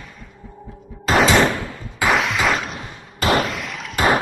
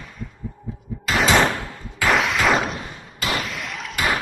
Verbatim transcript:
(no speech)